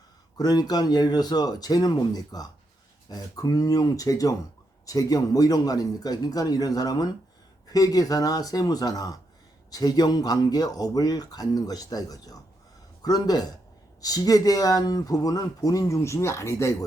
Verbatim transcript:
그러니까 예를 들어서 재는 뭡니까? 에, 금융, 재정, 재경 뭐 이런 거 아닙니까? 그러니까 이런 사람은 회계사나 세무사나 재경관계 업을 갖는 것이다 이거죠. 그런데 직에 대한 부분은 본인 중심이 아니다 이거예요.